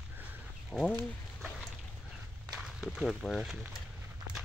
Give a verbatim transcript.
Ой, це теж бачиш.